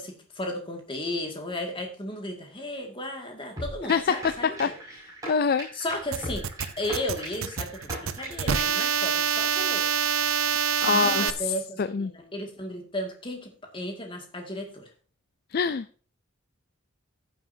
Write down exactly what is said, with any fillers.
fora do contexto, aí, aí todo mundo grita, hey, guarda, todo mundo sabe, sabe o quê? Uhum. Só que assim, eu e ele sabem que é tudo brincadeira, não é foda, só relou. Uma dessas, menina, eles estão gritando, quem que entra na, a diretora.